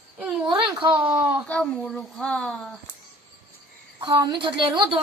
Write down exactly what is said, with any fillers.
Moren ka ka mulu ka. Kami tatlerin o